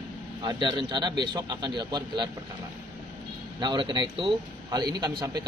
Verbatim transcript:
ada rencana besok akan dilakukan gelar perkara. Nah, oleh karena itu, hal ini kami sampaikan